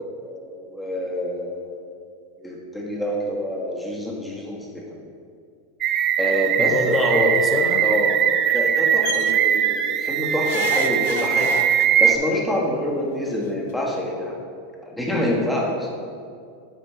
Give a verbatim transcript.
والتاني دوت اللي هو جيسون جيسون ستيتم. آه بس ظل هو انتصارها. اه ده ده تحفه، ال- الفيلم تحفه وحلو وكل حاجه، بس ملوش طعم من غير فان ديزل، ما ينفعش يا جدعان، يعني ما ينفعش.